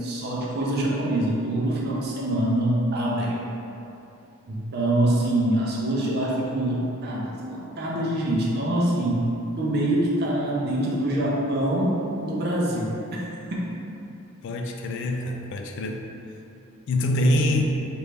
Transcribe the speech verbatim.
só coisa japonesa, todo final de semana abre. Então, assim, as ruas de lá ficam lotadas, lotadas de gente. Então, assim, tu meio que tá dentro do Japão, no Brasil. Pode crer, cara, pode crer. E tu tem